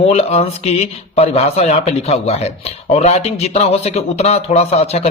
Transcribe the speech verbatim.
मूल अंश की परिभाषा यहाँ पे लिखा हुआ है। और राइटिंग जितना हो सके उतना थोड़ा सा अच्छा